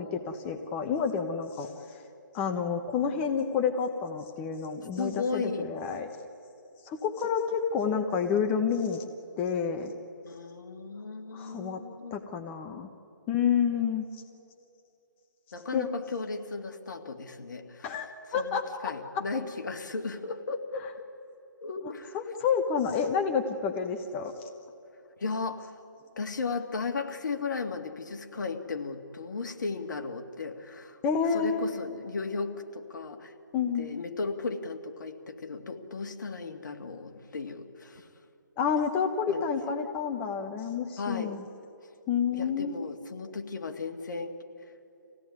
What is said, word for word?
見てたせいか、今でもなんかあのこの辺にこれがあったなっていうのを思い出せるぐらい、そこから結構なんかいろいろ見に行って変わったかな。うーん。なかなか強烈なスタートですね。そんな機会ない気がする。そそうかな。え、何がきっかけでした？いや、私は大学生ぐらいまで美術館行ってもどうしていいんだろうって、えそれこそニューヨークとかうんでメトロポリタンとか行ったけど、ど、どうしたらいいんだろうっていうあー、メトロポリタン行かれたんだ。羨ましい。はい。ういや、でん。もその時は全然